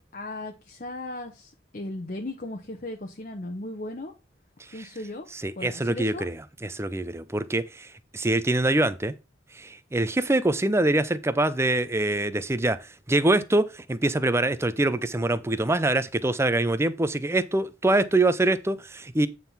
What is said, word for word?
Ah, quizás el Demi como jefe de cocina no es muy bueno, pienso yo. Sí, ¿Podrá eso es lo ser que yo eso? creo. Eso es lo que yo creo. Porque si él tiene un ayudante, el jefe de cocina debería ser capaz de eh, decir ya, llegó esto, empieza a preparar esto al tiro porque se demora un poquito más. La verdad es que todo salga al mismo tiempo. Así que esto, todo esto, yo voy a hacer esto.